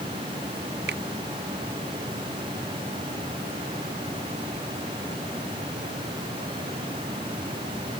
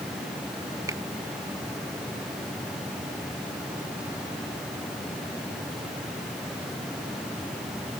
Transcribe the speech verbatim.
(no speech)